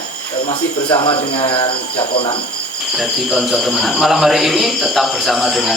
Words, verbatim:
Masih bersama dengan Japonan, jadi konco temenan. Malam hari ini tetap bersama dengan